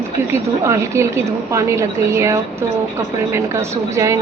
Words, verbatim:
क्योंकि धूप हल्की हल्की धूप आने लग गई है अब तो कपड़े मैंने कहा सूख जाए।